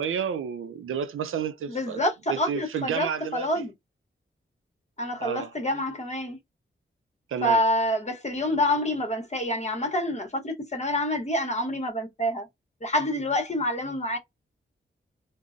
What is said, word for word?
ودلوقتي مثلا انت في بالظبط اه انت في الجامعة اتخرجت خلاص، دلوقتي. انا خلصت اه جامعة كمان. تمام. فبس اليوم ده عمري ما بنساه، يعني عامة فترة الثانوية العامة دي انا عمري ما بنساها لحد دلوقتي، معلمة معايا.